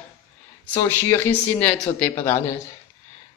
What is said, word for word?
So schier ist sie nicht, so deppert auch nicht.